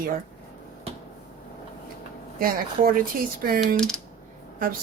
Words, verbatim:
here. Then a quarter teaspoon